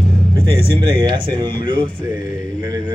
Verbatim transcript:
Viste que siempre que hacen un blues eh, no le... No